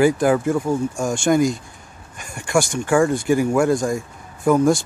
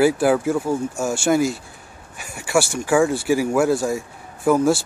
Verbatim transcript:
Great, our beautiful uh, shiny custom cart is getting wet as I film this.